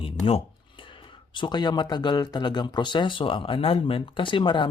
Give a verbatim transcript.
ninyo. So kaya matagal talagang proseso ang annulment kasi marami